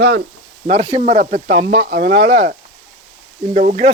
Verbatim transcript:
தான் நரசிம்மரை பெற்ற அம்மா. அதனால் இந்த உக்ர